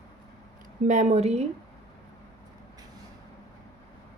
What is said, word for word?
memory,